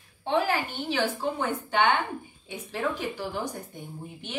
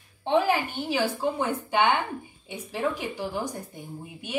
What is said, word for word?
Hola niños, ¿cómo están? Espero que todos estén muy bien.